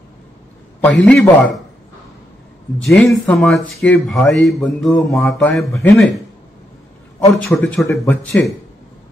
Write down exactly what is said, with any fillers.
पहली बार जैन समाज के भाई बंधु माताएं बहनें और छोटे छोटे बच्चे